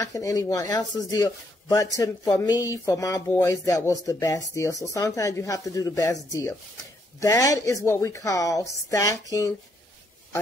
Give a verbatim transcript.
knocking anyone else's deal, but to, for me, for my boys, that was the best deal. So sometimes you have to do the best deal. That is what we call stacking